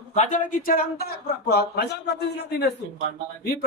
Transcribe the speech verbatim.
ప్రజలకు ఇచ్చేదంతా ప్రజాప్రతినిధులు తినేస్తుంది.